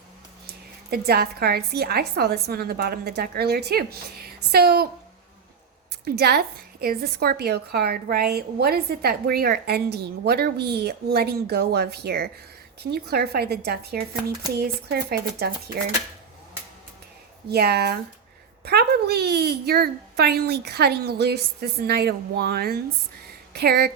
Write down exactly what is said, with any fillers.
The Death card. See, I saw this one on the bottom of the deck earlier too. So Death is the Scorpio card, right? What is it that we are ending? What are we letting go of here? Can you clarify the Death here for me, please? Clarify the Death here. Yeah. Probably you're finally cutting loose this Knight of Wands character.